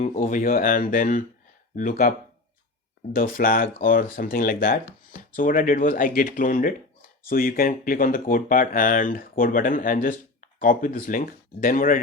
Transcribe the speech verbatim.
over here and then look up the flag or something like that. So what I did was I git cloned it. So you can click on the code part and code button and just copy this link. Then what I